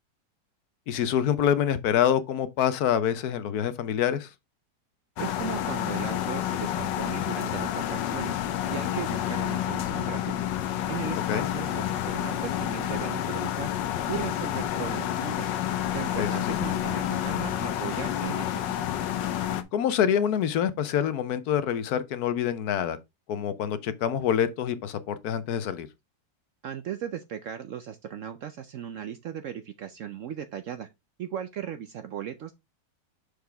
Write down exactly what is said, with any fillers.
Y si surge un problema inesperado, ¿cómo pasa a veces en los viajes familiares? Es común controlarlo y desconectar durante las vacaciones y hay que buscar estrategias prácticas. En el ¿Ok? espacio basta estar pendiente de la naturaleza y resolver problemas simples. Lo Sí, sí, sí. importante es mantener la calma y apoyar sin exigir. ¿Cómo sería en una misión espacial el momento de revisar que no olviden nada, como cuando checamos boletos y pasaportes antes de salir? Antes de despegar, los astronautas hacen una lista de verificación muy detallada, igual que revisar boletos